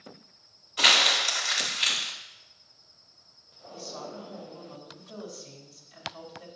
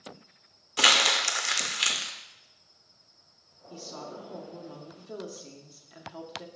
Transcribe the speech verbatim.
He started a home among the Philistines and hoped that